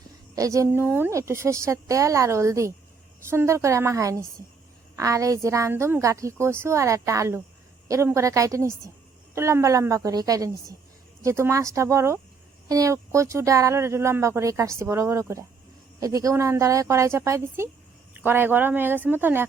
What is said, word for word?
এই যে নুন, একটু সরষের তেল আর হলদি সুন্দর করে মাখায় নিছি। আর এই যে রান্ধুম গাঠি কচু আর একটা আলু এরম করে কাটে নিছি, একটু লম্বা লম্বা করে কাটে নিছি। যেহেতু মাছটা বড় এনে কচুটা আর আলুটা একটু লম্বা করে কাটছি বড় বড় করে। এদিকে উনান দ্বারায় কড়াই চাপাই দিছি, কড়াই গরম হয়ে গেছে মতন